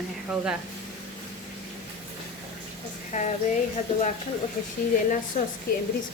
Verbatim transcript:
xoogaa asxaabay hadda waa kan u xishiideena sooskii